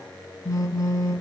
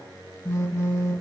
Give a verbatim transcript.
(no speech)